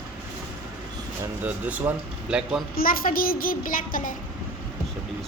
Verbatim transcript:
And uh, this one, black one? Mercedes G black color. Mercedes